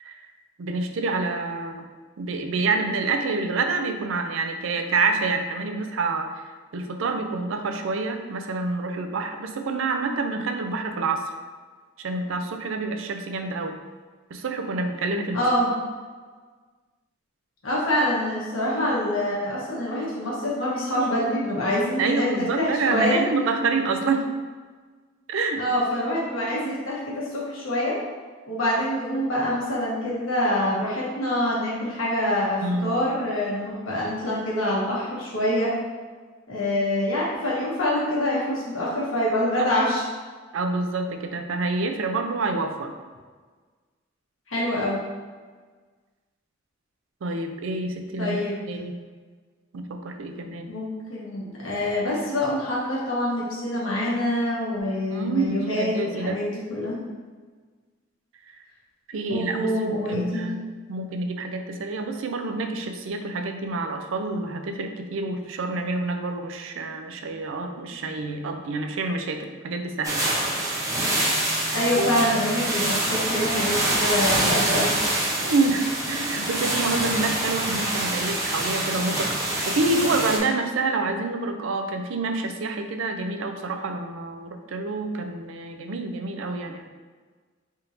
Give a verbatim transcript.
بنشتري على ب ب يعني من الأكل للغدا بيكون ع يعني ك كعشا يعني فاهماني، بنصحى الفطار بيكون متأخّر شوية، مثلًا نروح البحر، بس كُنّا عامةً بنخلّي البحر في العصر، عشان بتاع الصبح ده بيبقى الشمس جامدة أوي، الصبح كُنّا بنخلّينا في المصيف. آه. آه فعلًا، الصراحة ال أصلًا الواحد في المصيف ما بيصحاش بدري، بنبقى عايزين أيوه ن بالضبط، نرتاح إحنا شوية. نايمين متأخّرين أصلًا. آه، فالواحد بيبقى عايز يرتاح كده الصبح شوية، وبعدين نقوم بقى مثلًا كده براحتنا، ناكل حاجة إمم. فطار، نروح بقى نطلع كده على البحر شوية، آآ يعني فاليوم فعلًا كده هيخلص متأخّر، فهيبقى الغدا عَشا. آه بالضبط كده، فهيفرق برضه وهيوفّر. حلو أوي. طيب إيه يا ستّي نعمله طيب تاني؟ نفكّر في إيه كمان؟ ممكن آآ بس بقى ونحضّر طبعًا لبسنا معانا إمم، ده والمايوهات أساسي ده. والحاجات دي كلّها. في إيه؟ لأ بُصّي و وإيه ممكن تاني؟ ممكن نجيب حاجات تسلية، بُصّي برضه هناك الشيبسيات والحاجات دي مع الأطفال هتفرق كتير، والفشار نعمله هناك برضه مش مش هيق مش هيقضّي يعني مش هيعمل مشاكل، الحاجات دي سهلة. أيوه فعلًا الواحد بيبقى محتاج كده حاجات كده خفيفة أوي. بُصّي في عندك هناك كام زي حظيرة كده ممكن وفي جوّه الغردقة نفسها لو عايزين نخرج آه، كان في ممشى سياحي كده جميل أوي بصراحة لمّا رُحت له، كان جميل، جميل أوي يعني.